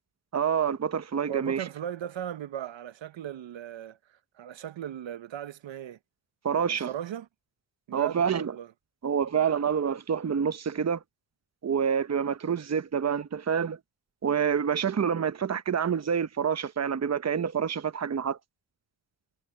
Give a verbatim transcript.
اه البتر فلاي هو جميل. الباتر فلاي ده فعلا بيبقى على شكل ال على شكل البتاع دي اسمها ايه؟ فراشة. الفراشة. هو بجد فعلا والله. هو فعلا اه بيبقى مفتوح من النص كده، وبيبقى متروس زبدة بقى انت فاهم. وبيبقى شكله لما يتفتح كده عامل زي الفراشة، فعلا بيبقى كأن فراشة فاتحة جناحاتها.